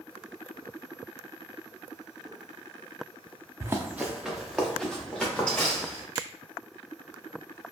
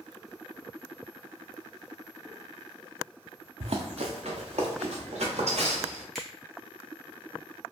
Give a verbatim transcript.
(no speech)